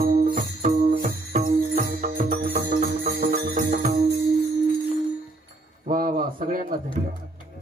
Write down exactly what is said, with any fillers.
वा वा, सगळ्यांना धन्यवाद.